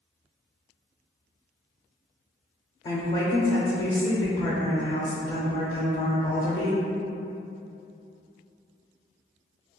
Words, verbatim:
I'm quite content to be a sleeping partner in the house of Dunbar Dunbar Balderby.